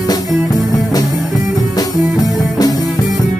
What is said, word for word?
(no speech)